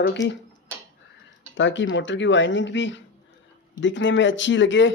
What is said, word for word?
की, ताकि मोटर की वाइंडिंग भी दिखने में अच्छी लगे।